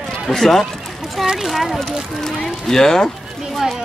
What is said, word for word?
What's that? I already have an idea for you, man. Yeah?